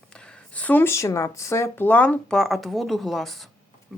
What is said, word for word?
Сумщина – це план по отводу глаз.